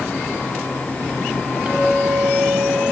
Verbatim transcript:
(no speech)